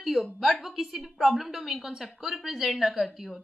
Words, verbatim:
करती हो, बट वो किसी भी प्रॉब्लम डोमेन कॉन्सेप्ट को रिप्रेजेंट ना करती हो।